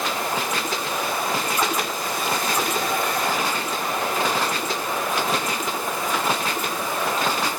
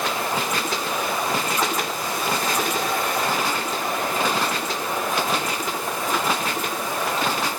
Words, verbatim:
(no speech)